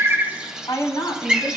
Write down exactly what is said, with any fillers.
I am not interested